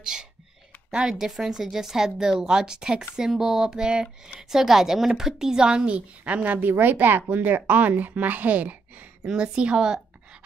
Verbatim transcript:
not a difference. It just had the Logitech symbol up there. So guys, I'm gonna put these on me. I'm gonna be right back when they're on my head, and let's see how